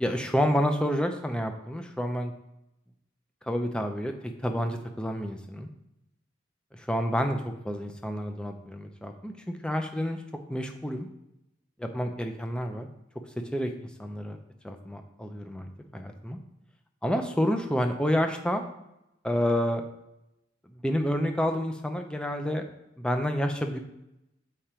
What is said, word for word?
Ya, şu an bana soracaksan ne yaptığımı, şu an ben kaba bir tabirle tek tabanca takılan bir insanım. Şu an ben de çok fazla insanlarla donatmıyorum etrafımı. Çünkü her şeyden önce çok meşgulüm. Yapmam gerekenler var. Çok seçerek insanları etrafıma alıyorum artık hayatıma. Ama sorun şu, hani, o yaşta, eee, benim örnek aldığım insanlar genelde benden yaşça büyük.